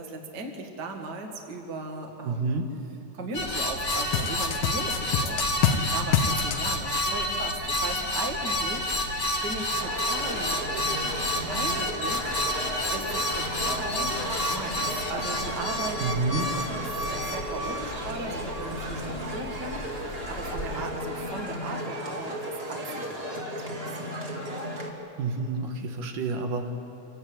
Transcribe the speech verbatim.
Letztendlich damals über, ähm, Mhm. Community auf also über 'n Community-Board, damals vor zehn Jahren, das ist voll krass. Das heißt, eigentlich bin ich total eigentlich ist es total meins. Also, die Arbeit Mhm. ist sehr chaotisch grade, es gibt immer fließende Stürmchen, aber von der Art also von der Arbeit her ist absolut meins, muss ich sagen. Mhm, okay, verstehe, aber